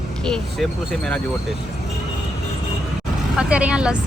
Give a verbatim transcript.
Same to same એના જેવો test છે. અત્યારે અહીંયા